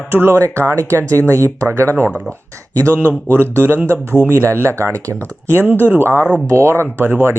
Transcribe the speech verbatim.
മറ്റുള്ളവരെ കാണിക്കാൻ ചെയ്യുന്ന ഈ പ്രകടനം ഉണ്ടല്ലോ, ഇതൊന്നും ഒരു ദുരന്ത ഭൂമിയിലല്ല കാണിക്കേണ്ടത്. എന്തൊരു ആറു ബോറൻ പരിപാടി